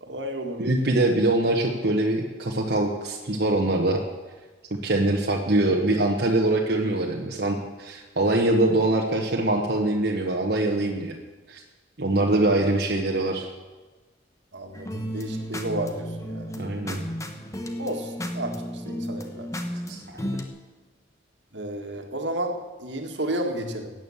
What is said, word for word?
Büyük bir de bir de onlar çok böyle bir kafa kalma sıkıntı var onlarda. Çok kendini farklı görüyor. Bir Antalya olarak görmüyorlar yani. Mesela Ant- Alanya'da doğan arkadaşlarım Antalyalıyım demiyor. Ben Alanyalıyım diyor. Onlarda bir ayrı bir şeyleri var. Anladım. Değişik bir var diyorsun yani. Aynen. Olsun. Ne yapacağız işte insan evladı. Ee, o zaman yeni soruya mı geçelim?